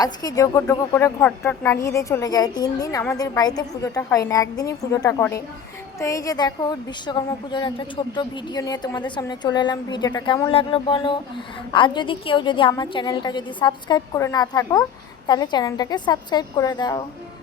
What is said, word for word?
আজকে যোগ্য টোগ্য করে ঘর টট নাড়িয়ে দিয়ে চলে যায়। তিন দিন আমাদের বাড়িতে পুজোটা হয় না, একদিনই পুজোটা করে। তো এই যে দেখো বিশ্বকর্মা পুজোর একটা ছোট্ট ভিডিও নিয়ে তোমাদের সামনে চলে এলাম। ভিডিওটা কেমন লাগলো বলো। আর যদি কেউ যদি আমার চ্যানেলটা যদি সাবস্ক্রাইব করে না থাকো তাহলে চ্যানেলটাকে সাবস্ক্রাইব করে দাও।